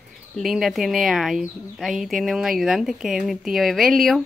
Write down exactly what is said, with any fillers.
Linda tiene ahí, ahí tiene un ayudante que es mi tío Evelio.